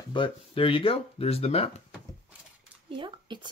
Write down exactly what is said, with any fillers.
But there you go. There's the map. Yeah, it's